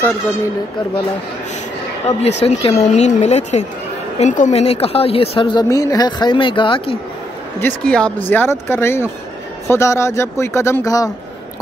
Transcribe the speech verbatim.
सरज़मीन Karbala. अब ये सिंध के मोमिनीन मिले थे, इनको मैंने कहा ये सरज़मीन है खैमे गाह की जिसकी आप ज़ियारत कर रहे हो। खुदा रा जब कोई कदम गाह